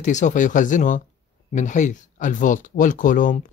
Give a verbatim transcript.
التي سوف يخزنها من حيث الفولت والكولوم